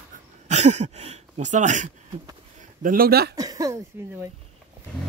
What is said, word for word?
Musta man? Danlog dah?